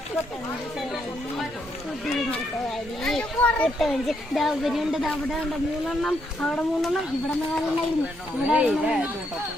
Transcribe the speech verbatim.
മൂന്നെണ്ണം അവിടെ മൂന്നെണ്ണം ഇവിടെ നാലെണ്ണായിരുന്നു. ഇവിടെ